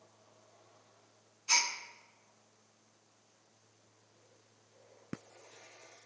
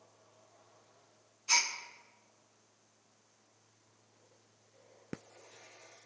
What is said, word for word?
(no speech)